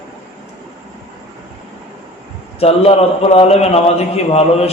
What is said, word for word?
আল্লাহ রাব্বুল আলামিন আমাদেরকে ভালোবেসে